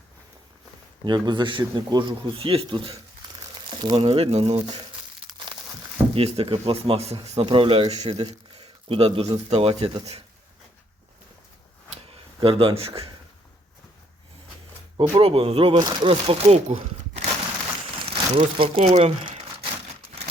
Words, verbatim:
Якби защитний кожух ось є, тут погано видно, але от є така пластмаса з направляючою, де куди должен вставати этот карданчик. Попробуємо, зробимо розпаковку. Розпаковуємо.